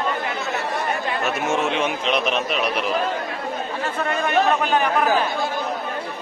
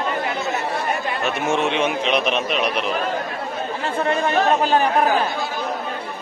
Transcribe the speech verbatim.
ಹದಿಮೂರೂರಿ ಒಂದು ಕೇಳತ್ತಾರ ಅಂತ ಹೇಳತ್ತಾರ ಅವರು.